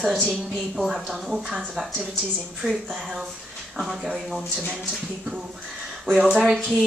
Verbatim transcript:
thirteen people have done all kinds of activities, improved their health, and are going on to mentor people. We are very keen